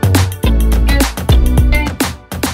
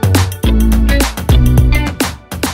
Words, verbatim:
(no speech)